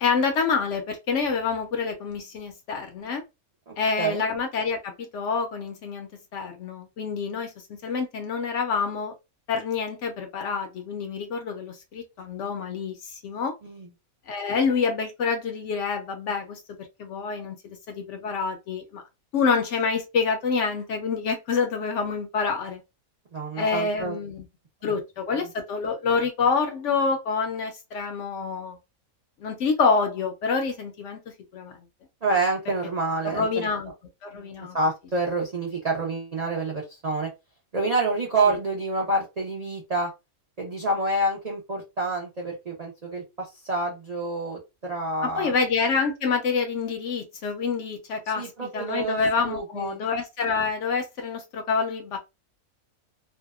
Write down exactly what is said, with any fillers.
È andata male perché noi avevamo pure le commissioni esterne e Okay. la materia capitò con insegnante esterno, quindi noi sostanzialmente non eravamo per niente preparati. Quindi mi ricordo che lo scritto andò malissimo, Mh. ehm, e lui ebbe il coraggio di dire: "Eh vabbè, questo perché voi non siete stati preparati, ma tu non ci hai mai spiegato niente, quindi che cosa dovevamo imparare?" Madonna santa. Ehm, brutto. Quello è stato lo lo ricordo con estremo non ti dico odio, però risentimento sicuramente, Vabbè è anche perché ci ha normale, nel senso rovinato, ci ha rovinato, sì, esatto, e sì. ro significa rovinare delle persone. Rovinare un Sì. ricordo di una parte di vita che diciamo è anche importante, perché io penso che il passaggio Ma poi tra vedi era anche materia di indirizzo, quindi ceh Sì, proprio caspita, noi dovevano dovevamo stupidi. doveva essere doveva essere il nostro cavallo di ba